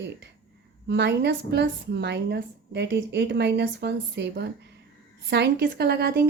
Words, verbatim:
eight. Minus plus minus, date is eight minus one seven. Sign किसका लगा देंगे?